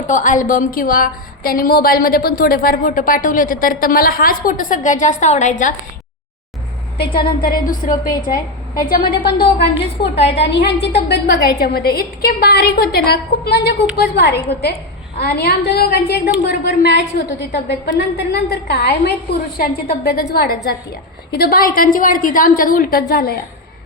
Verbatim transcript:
Photo album किंवा त्याने मोबाईलमध्ये पण थोडेफार फोटो पाठवले होते, तर मला हाच फोटो सगळ्यात जास्त आवडायचा. त्याच्यानंतर हे दुसरं पेज आहे, ह्याच्यामध्ये पण दोघांचेच फोटो आहेत आणि ह्यांची तब्येत बघायच्यामध्ये इतके बारीक होते ना, खूप म्हणजे खूपच बारीक होते आणि आमच्या दोघांची एकदम बरोबर मॅच होत होती तब्येत. पण नंतर नंतर काय माहीत पुरुषांची तब्येतच वाढत जाते, इथं बायकांची वाढती तर आमच्यात उलटच झालं या.